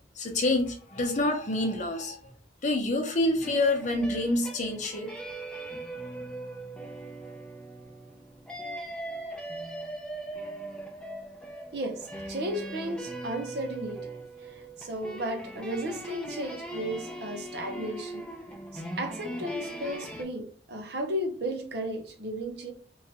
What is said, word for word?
So, change does not mean loss. Do you feel fear when dreams change shape? Yes, change brings uncertainty. So, but resisting change brings a stagnation. Acceptance builds free. Uh, how do you build courage during change?